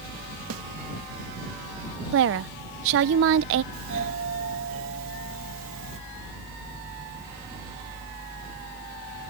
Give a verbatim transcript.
Clara, shall you mind a...